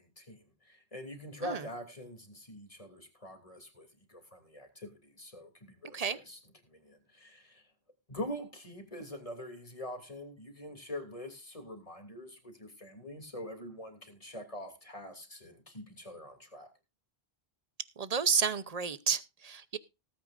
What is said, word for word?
team. And you can track Mm, actions and see each other's progress with eco-friendly activities. So it can be really okay. nice and convenient. Google Keep is another easy option. You can share lists or reminders with your family so everyone can check off tasks and keep each other on track. Well, those sound great.